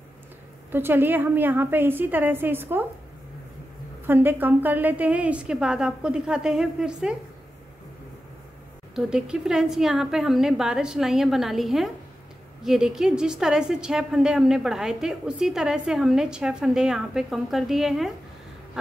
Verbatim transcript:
तो चलिए हम यहाँ पे इसी तरह से इसको फंदे कम कर लेते हैं, इसके बाद आपको दिखाते हैं फिर से। तो देखिए फ्रेंड्स, यहाँ पे हमने बारह सिलाइयाँ बना ली हैं। ये देखिए, जिस तरह से छह फंदे हमने बढ़ाए थे उसी तरह से हमने छह फंदे यहाँ पे कम कर दिए हैं।